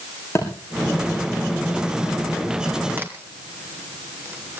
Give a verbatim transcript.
(no speech)